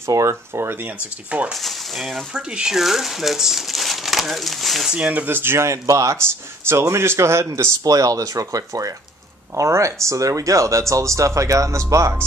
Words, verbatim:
for for the N sixty-four. And I'm pretty sure that's that's the end of this giant box. So let me just go ahead and display all this real quick for you. Alright, so there we go. That's all the stuff I got in this box.